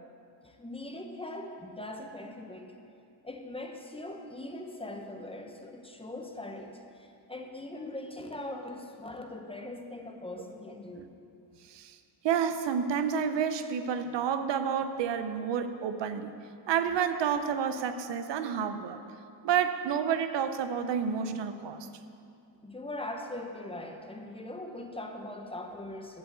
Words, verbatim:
Needing help doesn't make you weak. It makes you even self-aware, so it shows courage. And even reaching out is one of the bravest thing a person can do. Yes, sometimes I wish people talked about their more openly. Everyone talks about success and hard work, but nobody talks about the emotional cost. You were absolutely right. And you know, we talk about toppers,